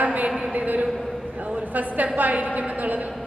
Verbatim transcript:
വേണ്ടിയിട്ട് ഇതൊരു ഒരു ഫസ്റ്റ് സ്റ്റെപ്പ് ആയിരിക്കും എന്നുള്ളതിൽ